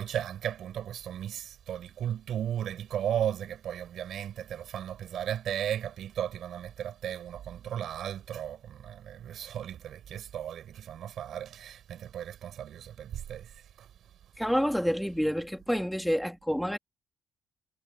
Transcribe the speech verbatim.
c'è anche appunto questo misto di culture, di cose che poi ovviamente te lo fanno pesare a te, capito? Ti vanno a mettere a te uno contro l'altro, con le, le solite vecchie storie che ti fanno fare, mentre poi i responsabili sono sempre gli stessi. Che è una cosa terribile, perché poi invece, ecco, magari